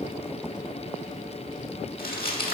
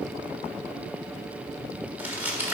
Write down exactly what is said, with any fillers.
(no speech)